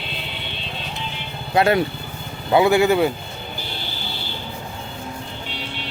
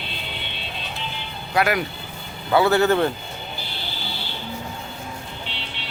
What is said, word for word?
কাটেন, ভালো দেখে দেবেন।